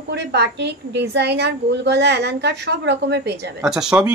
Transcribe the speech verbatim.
করে batik designer গোল গলা Alan কাট সব রকমের পেয়ে যাবেন। আচ্ছা সবই